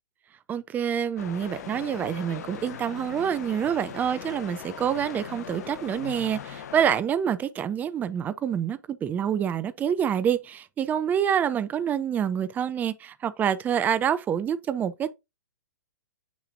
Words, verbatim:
OK, mình nghe bạn nói như vậy thì mình cũng yên tâm hơn rất là nhiều đó bạn ơi, chắc là mình sẽ cố gắng để không tự trách nữa nè. Với lại nếu mà cái cảm giác mệt mỏi của mình nó cứ bị lâu dài, nó kéo dài đi, thì không biết á là mình có nên nhờ người thân nè, hoặc là thuê ai đó phụ giúp trong một cái